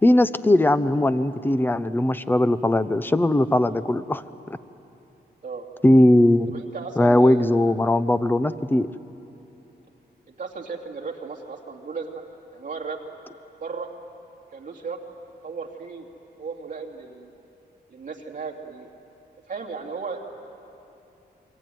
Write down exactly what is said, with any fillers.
في ناس كتير يا عم، في مغنيين كتير يعني اللي هم الشباب اللي طالع ده، الشباب اللي طالع ده كله. اه. في طب انت اصلا ويجز ومروان بابلو وناس كتير. انت اصلا شايف ان الراب في مصر اصلا له لازمه؟ يعني هو الراب بره كان له سياق اتطور فيه، هو ملائم لل- للناس هناك وال- فاهم؟ يعني هو